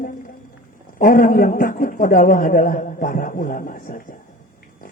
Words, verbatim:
orang yang takut pada Allah adalah para ulama saja.